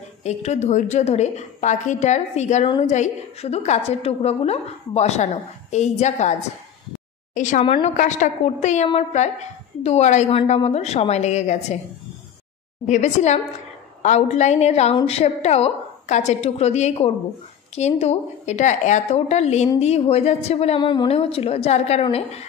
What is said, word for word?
একটু ধৈর্য ধরে পাখিটার ফিগার অনুযায়ী শুধু কাচের টুকরোগুলো বসানো, এই যা কাজ। এই সামান্য কাজটা করতেই আমার প্রায় দু আড়াই ঘন্টা মতন সময় লেগে গেছে। ভেবেছিলাম আউটলাইনের রাউন্ড শেপটাও কাচের টুকরো দিয়েই করব, কিন্তু এটা এতটা লেন্দি হয়ে যাচ্ছে বলে আমার মনে হচ্ছিল, যার কারণে